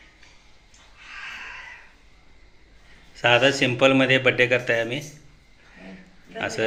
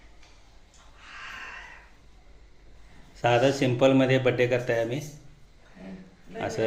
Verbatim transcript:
साधा सिंपलमध्ये बड्डे करताय आम्ही असं